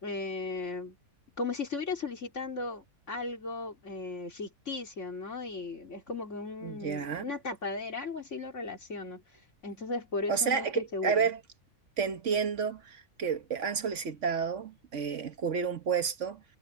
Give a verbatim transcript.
eh, como si estuvieran solicitando algo eh, ficticio, ¿no? Y es como que un- Ya. una tapadera, algo así lo relaciono. Entonces, por O eso no sea, estoy que, a segura. ver, te entiendo que han solicitado eh, cubrir un puesto,